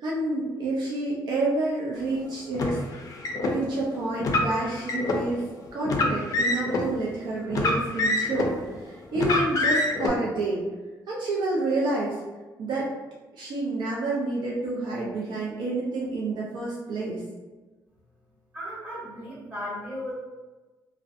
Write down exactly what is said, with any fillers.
And if she ever reaches reach a point where she feels confident enough to let her feelings be shown, even just for a day, and she will realize that she never needed to hide behind anything in the first place. And I believe that day will